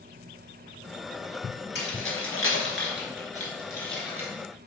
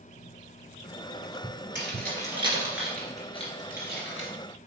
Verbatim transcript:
(no speech)